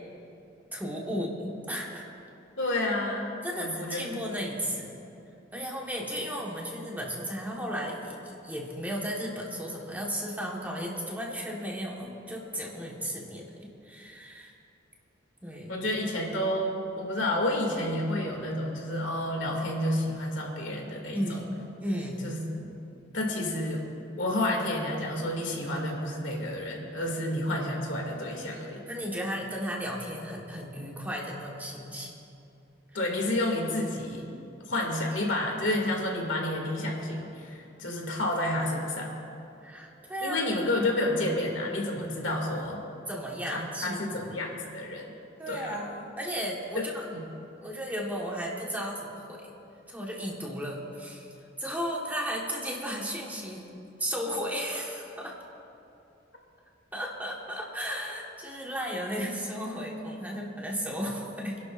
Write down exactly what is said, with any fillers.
突兀，对啊，真的只我觉得，见过那一次，而且后面就因为我们去日本出差，他后来也也没有在日本说什么要吃饭或干嘛，也完全没有，就只有那一次面而已。对，我觉得以前都我不知道，我以前也会有那种就是哦聊天就喜欢上别人的那一种，嗯嗯，就是，但其实我后来听人家讲说，你喜欢的不是那个人，而是你幻想出来的对象而已。那你觉得他跟他聊天很很愉快的那种心情？对，你是用你自己幻想，你把就是人家说你把你的理想型就是套在他身上，对啊，因为你们根本就没有见面啊，你怎么知道说怎么样？他他是怎么样子的人？对对啊，啊，而且我就我觉得原本我还不知道怎么回，所以我就已读了。之后他还自己把讯息收回，就是赖有那个收回功能，他就把它收回。